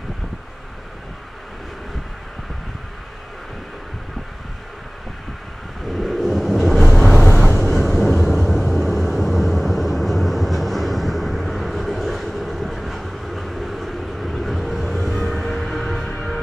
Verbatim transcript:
(no speech)